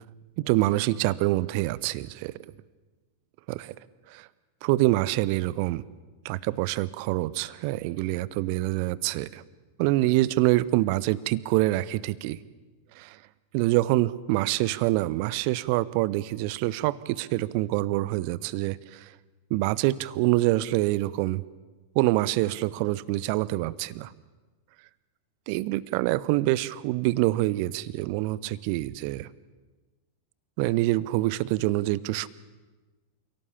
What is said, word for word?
একটু মানসিক চাপের মধ্যেই আছি যে মানে প্রতি মাসের এরকম টাকা-পয়সার খরচ, হ্যাঁ? এগুলি এত বেড়ে যাচ্ছে। মানে নিজের জন্য এরকম বাজেট ঠিক করে রাখি ঠিকই। কিন্তু যখন মাস শেষ হয় না, মাস শেষ হওয়ার পর দেখি যে আসলে সবকিছু এরকম গড়বড় হয়ে যাচ্ছে যে বাজেট অনুযায়ী আসলে এইরকম কোনো মাসে আসলে খরচগুলি চালাতে পারছি না। তো এগুলির কারণে এখন বেশ উদ্বিগ্ন হয়ে গিয়েছি যে মনে হচ্ছে কি যে মানে নিজের ভবিষ্যতের জন্য যে একটু স